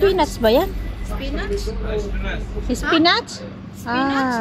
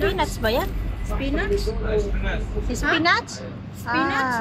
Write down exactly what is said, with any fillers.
Spinach ba yan? Spinach? Spinach? Spinach? Ah.